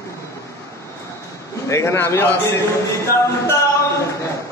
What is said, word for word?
এখানে আমিও আছি।